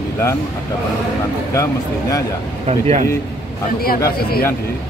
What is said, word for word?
Ada penurunan juga mestinya ya. Gantian. Jadi anugerah gantian di